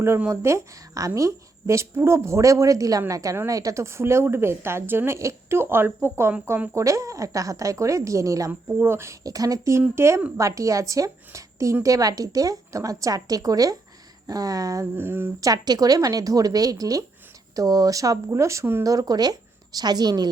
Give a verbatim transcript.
এগুলোর মধ্যে আমি বেশ পুরো ভরে ভরে দিলাম না, কেননা এটা তো ফুলে উঠবে, তার জন্য একটু অল্প কম কম করে একটা হাতায় করে দিয়ে নিলাম। পুরো এখানে তিনটে বাটি আছে, তিনটে বাটিতে তোমার চারটে করে চারটে করে মানে ধরবে ইডলি। তো সবগুলো সুন্দর করে সাজিয়ে নিলাম।